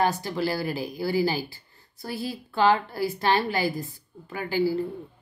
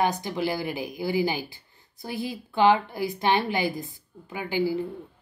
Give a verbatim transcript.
Astapoli every day, every night. So he caught his time like this, pretending